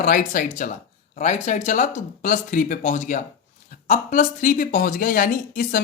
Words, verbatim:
Right side चला, right side चला तो प्लस थ्री पे पहुंच गया। अब प्लस थ्री पे पहुंच गया यानी इस समय